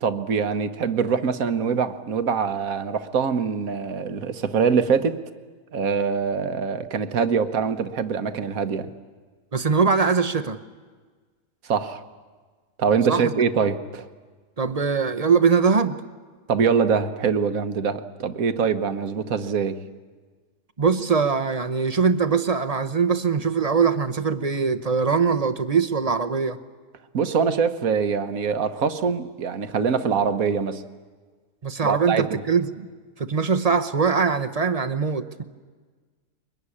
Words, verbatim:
طب يعني تحب نروح مثلا نويبع؟ نويبع انا رحتها من آه، السفرية اللي فاتت. آه، كانت هادية وبتاع، لو انت بتحب الاماكن الهادية يعني. بس النوبة دي عايزة الشتاء. صح. طب انت صح. شايف ايه طيب؟ طب آه، يلا بينا دهب. طب يلا دهب، حلوة جامدة دهب. طب ايه طيب بقى نظبطها ازاي؟ بص آه، يعني شوف انت بس، عايزين بس نشوف الاول احنا هنسافر بايه، طيران ولا اتوبيس ولا عربية؟ بص هو انا شايف آه، يعني ارخصهم، يعني خلينا في العربية مثلا. بس لو العربية انت بتاعتنا. بتتكلم في اتناشر ساعة سواقة، يعني فاهم، يعني موت.